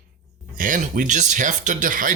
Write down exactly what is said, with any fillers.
And we just have to hide